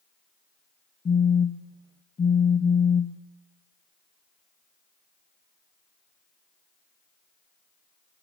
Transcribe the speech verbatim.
(no speech)